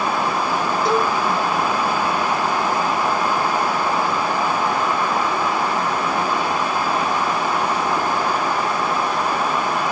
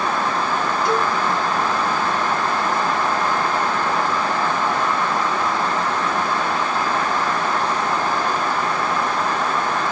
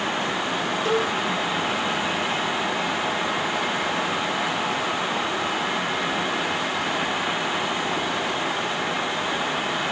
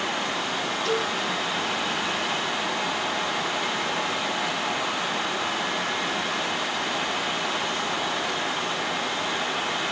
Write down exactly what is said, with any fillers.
(no speech)